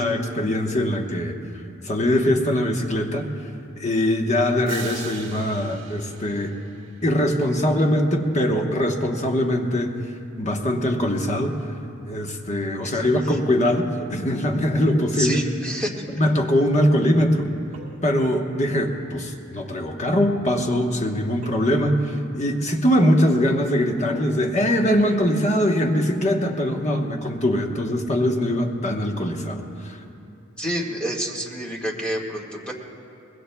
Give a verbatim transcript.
experiencia en la que salí de fiesta en la bicicleta y ya de regreso iba este, irresponsablemente, pero responsablemente bastante alcoholizado. Este, o sea, iba con cuidado en la medida de lo posible. Sí. Me tocó un alcoholímetro, pero dije, pues no traigo carro, paso sin ningún problema. Y sí tuve muchas ganas de gritarles de, ¡eh, vengo alcoholizado y en bicicleta! Pero no, me contuve, entonces tal vez no iba tan alcoholizado. Sì, eso significa che appunto per